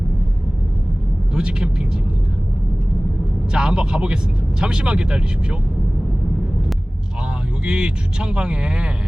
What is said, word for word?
노지 캠핑지입니다. 자, 한번 가보겠습니다. 잠시만 기다리십시오. 아, 여기 주창강에